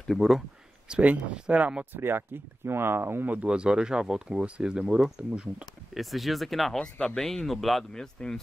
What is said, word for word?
Demorou? Isso aí, esperar a moto esfriar aqui. Daqui uma, uma, duas horas eu já volto com vocês, demorou? Tamo junto. Esses dias aqui na roça tá bem nublado mesmo. Tem uns